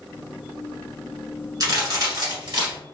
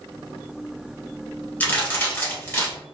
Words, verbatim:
(no speech)